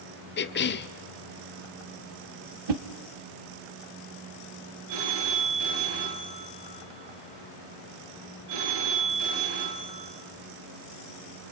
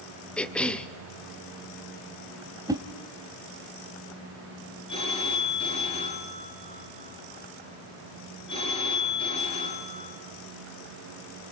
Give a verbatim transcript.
(no speech)